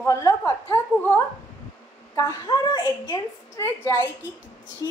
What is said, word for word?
भल कथा कुह कहार एगेन्स्ट रे जाई कि